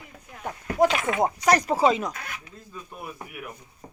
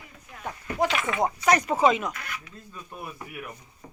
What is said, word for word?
Так, отакого. Сай спокійно. Не лізь до того звіра.